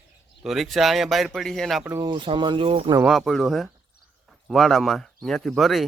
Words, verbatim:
તો રિક્ષા અહીંયા બહાર પડી છે ને આપણું સામાન જોવો ને વાં પડ્યો છે વાડામાં ત્યાંથી ભરી